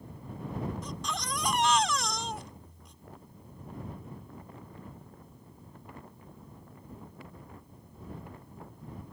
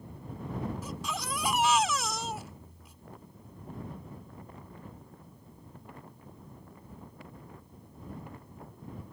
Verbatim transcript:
(no speech)